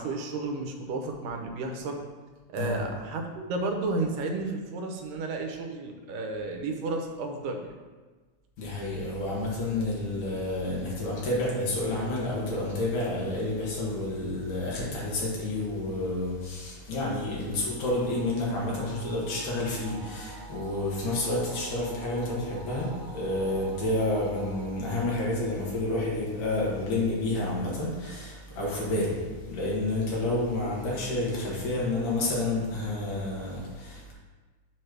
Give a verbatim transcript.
سوق الشغل مش متوافق مع اللي بيحصل. آه، حتى ده برضو هيساعدني في الفرص ان انا الاقي شغل آه، ليه فرص افضل يعني. دي حقيقة. وعامة ال- إنك تبقى متابع سوق العمل أو تبقى متابع إيه اللي بيحصل وآخر التحديثات إيه، ويعني السوق طالب إيه منك عامة عشان تقدر تشتغل فيه، وفي نفس الوقت تشتغل في الحاجة اللي أنت بتحبها. آه، دي من أهم الحاجات اللي المفروض الواحد يبقى ملم بيها عامة أو في باله، لأن أنت لو ما عندكش الخلفية إن أنا مثلا